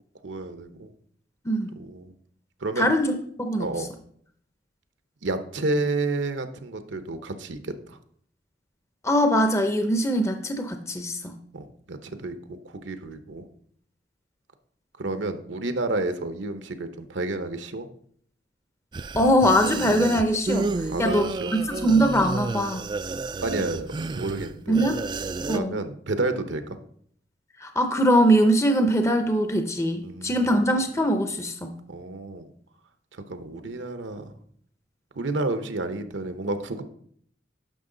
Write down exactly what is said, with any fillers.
구워야 되고 음. 또 그러면 다른 조법은 없어. 어 야채 같은 것들도 같이 있겠다. 어, 맞아. 이 음식은 야채도 같이 있어. 어 야채도 있고 고기도 있고 그러면 우리나라에서 이 음식을 좀 발견하기 쉬워? 어, 아주 발견하기 쉬워. 야, 아 너 쉬워? 벌써 정답을 아나 봐. 아니야 모르겠는데 아니야? 어. 그러면 배달도 될까? 아, 그럼 이 음식은 배달도 되지. 지금 음, 당장 시켜 먹을 수 있어. 어 잠깐만 우리나라 우리나라 음식이 아니기 때문에 뭔가 국어?